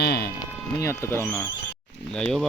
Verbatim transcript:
ਮਿਹਨਤ ਕਰੋ ਨਾ ਲੈ ਜਾਓ।